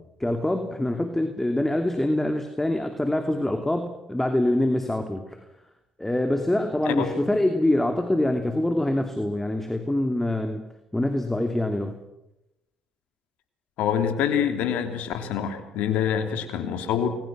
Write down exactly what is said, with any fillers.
كالقاب احنا نحط داني الفيش، لان داني الفيش ثاني اكتر لاعب فوز بالالقاب بعد ليونيل ميسي على طول. آه بس لا طبعا مش بفرق كبير اعتقد، يعني كافو برضه هينافسه، يعني مش هيكون آه، منافس ضعيف يعني له. هو بالنسبة لي داني ألفيش أحسن واحد، لأن داني ألفيش كان مصوب